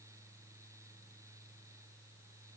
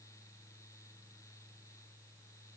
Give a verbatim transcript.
(no speech)